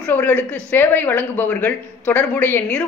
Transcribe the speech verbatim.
மற்றவர்களுக்கு சேவை வழங்குபவர்கள் தொடர்புடைய நிறுவனம்